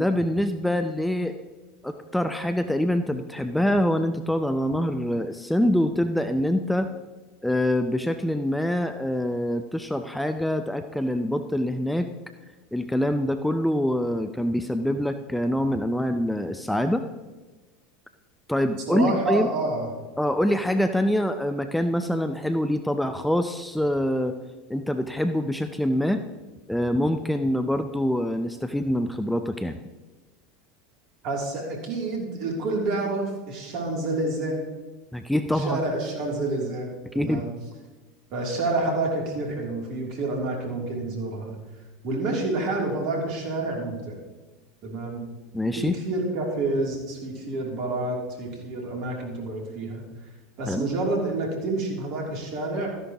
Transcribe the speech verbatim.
ده بالنسبة لأكتر حاجة تقريبا أنت بتحبها، هو إن أنت تقعد على نهر السند وتبدأ إن أنت آه، بشكل ما آه، تشرب حاجة تأكل البط اللي هناك. الكلام ده كله آه، كان بيسبب لك آه، نوع من أنواع ال- السعادة. طيب قول لي بصراحة طيب اه. اه قول لي حاجة تانية، آه، مكان مثلا حلو ليه طابع خاص آه، انت بتحبه بشكل ما، آه، ممكن برضو آه، نستفيد من خبراتك يعني. هسا اكيد الكل بيعرف الشانزليزيه، اكيد طبعا. شارع الشانزليزيه، اكيد. تمام. فالشارع هذاك كثير حلو، فيه كثير اماكن ممكن تزورها، والمشي لحاله بهذاك الشارع ممتع، تمام. في ماشي. كثير كافيز، في كثير بارات، في كثير اماكن تقعد فيها. بس حلو. مجرد انك تمشي بهذاك الشارع